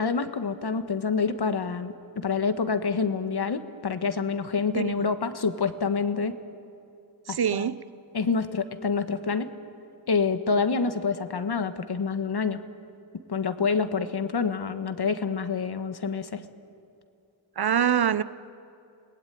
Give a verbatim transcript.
Además, como estamos pensando ir para, para la época que es el Mundial, para que haya menos gente en Europa, supuestamente, sí. es nuestro, está en nuestros planes, eh, todavía no se puede sacar nada porque es más de un año. Con los vuelos, por ejemplo, no, no te dejan más de once meses. Ah, no.